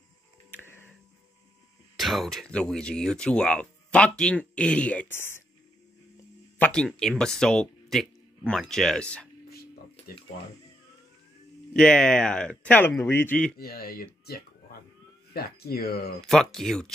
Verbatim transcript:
Toad, Luigi, you two are fucking idiots. Fucking imbecile dick munchers. Dickwad. Yeah, tell him, Luigi. Yeah, you dickwad. Fuck you. Fuck you.